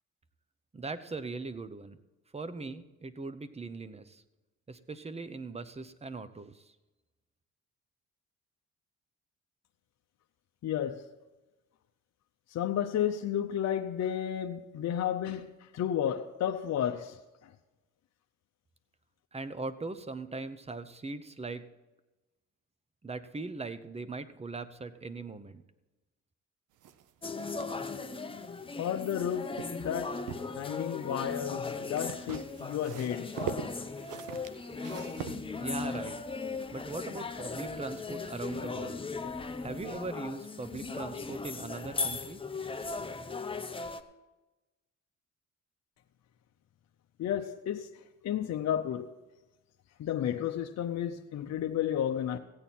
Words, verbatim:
That's a really good one. For me, it would be cleanliness, especially in buses and autos. Yes, some buses look like they they have been through war, tough wars. And autos sometimes have seats like that feel like they might collapse at any moment. Or the roof that hanging wires that stick your head. Yeah, right. But what about public transport around the world? Have you ever used public transport in another country? Yes, it's in Singapore. The metro system is incredibly organized.